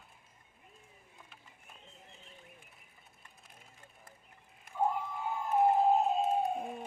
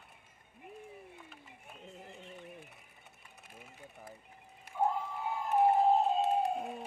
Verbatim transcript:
Doon ka tayo.